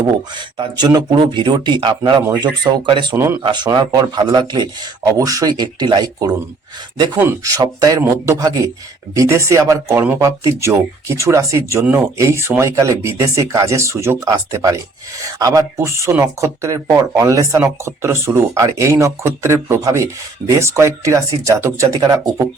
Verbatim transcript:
তার জন্য পুরো ভিডিওটি আপনারা মনোযোগ সহকারে শুনুন, আর শোনার পর ভালো লাগলে অবশ্যই একটি লাইক করুন। দেখুন, সপ্তাহের মধ্যভাগে বিদেশে আবার কর্মপ্রাপ্তির যোগ। কিছু রাশির জন্য এই সময়কালে বিদেশে কাজের সুযোগ আসতে পারে। আবার পুষ্য নক্ষত্রের পর অন্লেষা নক্ষত্র শুরু, আর এই নক্ষত্রের প্রভাবে বেশ কয়েকটি রাশির জাতক জাতিকারা উপকৃত